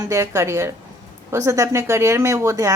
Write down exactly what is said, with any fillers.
Their career. हो सकता है अपने करियर में वो ध्यान